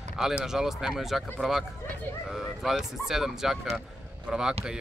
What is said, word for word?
ali nažalost nemaju đaka prvaka. dvadeset sedam đaka prvaka je